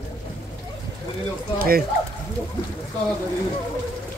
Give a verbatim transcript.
Okay.